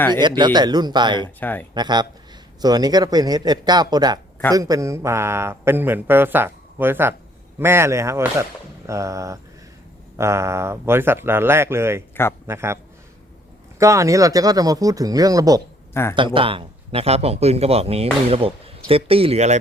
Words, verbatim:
พี เอส แล้วแต่รุ่นไปใช่นะครับส่วนอันนี้ก็จะเป็น เอช เอส ไนน์ Product ซึ่งเป็นอ่าเป็นเหมือนบริษัทบริษัทแม่เลยครับบริษัทอ่าอ่าบริษัทแรกเลยนะครับก็อันนี้เราจะก็จะมาพูดถึงเรื่องระบบต่างๆนะครับของปืนกระบอกนี้มีระบบเซฟตี้หรืออะไร